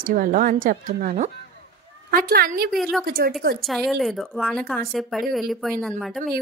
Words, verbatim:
ఫెస్టివల్లో అని చెప్తున్నాను. అట్లా అన్ని పీర్లు ఒక చోటికి వచ్చాయో లేదో వాన కాసేపు పడి వెళ్ళిపోయిందనమాట. మీ